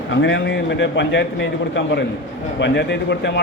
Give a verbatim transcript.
അങ്ങനെയാണ് മറ്റേ പഞ്ചായത്തിന് എഴുതി കൊടുക്കാൻ പറയുന്നത്. പഞ്ചായത്ത് എഴുതി കൊടുത്താൽ